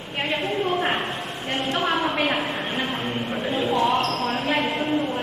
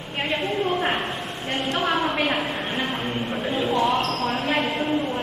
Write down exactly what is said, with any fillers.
เดี๋ยวอย่าเพิ่งดูค่ะเดี๋ยวหนูต้องเอามาเป็นหลักฐานนะคะหนูขอขออนุญาตอย่าเพิ่งดู